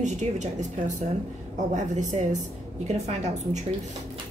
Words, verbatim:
As you do reject this person, or whatever this is, you're going to find out some truth.